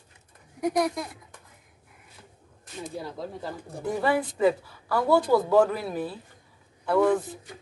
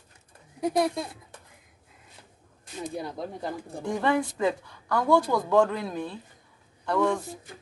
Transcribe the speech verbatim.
Divine slept. And what was bothering me, I was